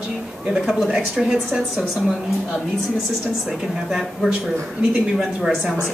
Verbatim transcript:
We have a couple of extra headsets, so if someone um, needs some assistance, they can have that. Works for anything we run through our sound system.